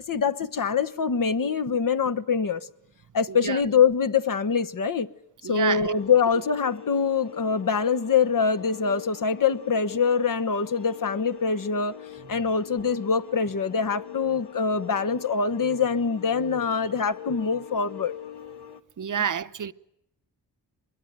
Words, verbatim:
See, that's a challenge for many women entrepreneurs, Yeah, especially those with the families, right? yeah, So they also have to uh, balance their uh, this uh, societal pressure and also their family pressure and also this work pressure. They have to uh, balance all these and then uh, they have to move forward. yeah, actually.